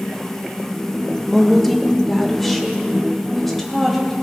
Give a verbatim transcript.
molding out of shape with tawdry